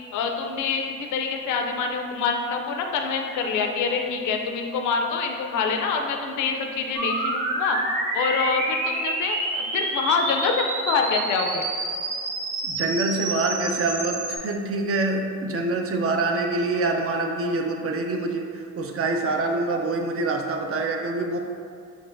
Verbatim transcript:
अ, तुमने किसी तरीके से अभिमन्यु माता को ना कन्विंस कर लिया कि अरे ठीक है तुम इसको मार दो, इसको खा लेना और मैं तुमसे ये सब चीज़ें नहीं छीनूँगा और फिर तुम जैसे फिर वहाँ जंगल से बाहर कैसे आओगे? जंगल से बाहर कैसे आऊँगा? फिर ठीक है, जंगल से बाहर आने के लिए आदिमानव की जरूरत पड़ेगी मुझे, उसका ही सहारा लूँगा, वो ही मुझे रास्ता बताएगा क्योंकि वो